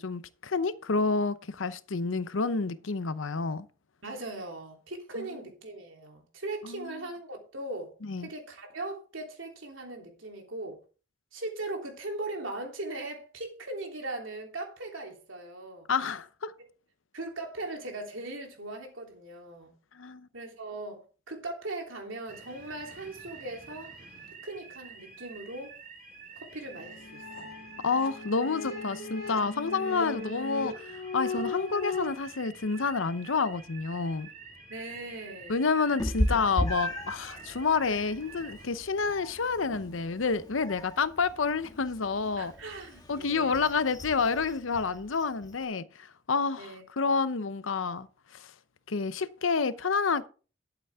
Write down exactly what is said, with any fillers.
좀 피크닉 그렇게 갈 수도 있는 그런 느낌인가 봐요. 맞아요. 피크닉 느낌이에요. 트레킹을 하는 것도 네. 되게 가볍게 트레킹하는 느낌이고, 실제로 그 탬버린 마운틴에 피크닉이라는 카페가 있어요. 아, 그 카페를 제가 제일 좋아했거든요. 그래서 그 카페에 가면 정말 산속에서 피크닉하는 느낌으로 커피를 마실 수 있어요. 아, 너무 좋다. 진짜 상상만 해도 너무, 아, 저는 한국에서는 사실 등산을 안 좋아하거든요. 네. 왜냐면은 진짜 막, 아, 주말에 힘들, 이렇게 쉬는, 쉬어야 되는데, 왜, 왜 내가 땀 뻘뻘 흘리면서, 어, 기어 네. 올라가야 되지? 막 이러면서 별로 안 좋아하는데, 아, 네. 그런 뭔가, 이렇게 쉽게 편안하게